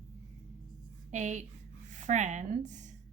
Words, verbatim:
eight friends